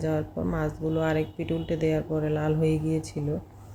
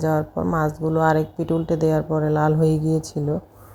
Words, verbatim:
যাওয়ার পর মাছগুলো আরেক পিঠ উল্টে দেওয়ার পরে লাল হয়ে গিয়েছিল।